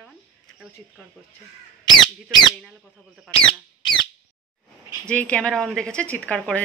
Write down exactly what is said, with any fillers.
চিৎকার করছে, ভিতরে এই নাহলে কথা বলতে পারবে না। যেই ক্যামেরা অন দেখেছে চিৎকার করে